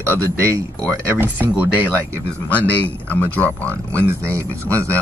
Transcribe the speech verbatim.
other day or every single day. Like if it's Monday, I'm gonna drop on Wednesday. If it's Wednesday,